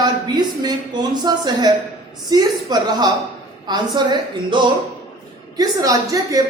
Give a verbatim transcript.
दो हज़ार बीस में कौन सा शहर शीर्ष पर रहा? आंसर है इंदौर। किस राज्य के